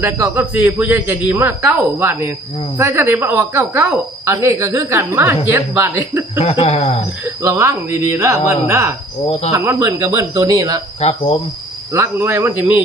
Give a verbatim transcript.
แต่เก้ากับสี่ผู้ใหญ่ใจดีมากเก้าบาทนี่ใส่จะได้มาออกเก้าเก้าอันนี้ก็คือกันมาเจ็ดบาทนี่ระวังดีๆนะเบิ้ลนะขันมันเบิ้ลกับเบิ้ลตัวนี้ละครับผมลักหน่วยมันจะมี